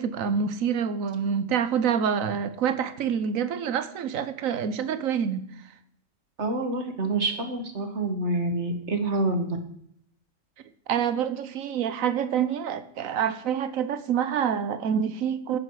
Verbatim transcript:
تبقى مثيرة وممتعة، آخُدها بقى أكواها تحت الجبل، أنا أصلًا مش قادرة مش قادرة أكواها هنا. آه والله، أنا مش فاهمة بصراحة هُم يعني إيه الهبل ده؟ أنا برضه في حاجة تانية ك عارفاها كده اسمها إن في ك